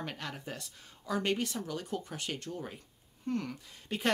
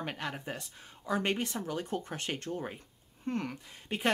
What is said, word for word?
out of this, or maybe some really cool crochet jewelry. Hmm, because